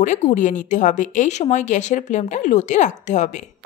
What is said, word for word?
করে ঘুরিয়ে নিতে হবে। এই সময় গ্যাসের ফ্লেমটা লোতে রাখতে হবে।